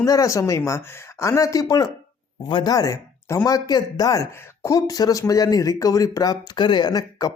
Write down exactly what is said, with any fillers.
આવનારા સમયમાં આનાથી પણ વધારે ધમાકેદાર ખૂબ સરસ મજાની રિકવરી પ્રાપ્ત કરે અને